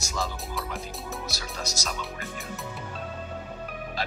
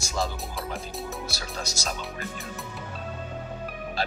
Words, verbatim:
selalu menghormati guru serta sesama muridnya.